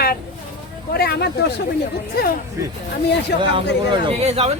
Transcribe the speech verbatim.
পরে আমার দর্শক বুঝছো আমি এসব কাম করে